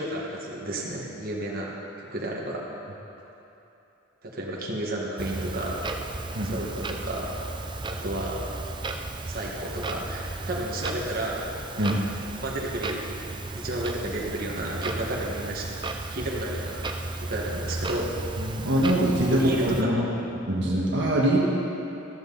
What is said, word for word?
やつですね。有名な曲であれば。例えば、キングザンドクイーンとか、トルコとか、あとは、サイコとか、多分調べたら、うん、まあ出てくる、一番上とか出てくるような曲が多分みんな聞いたことある曲なんですけど、あ、なんか聞いたことある。あ、リー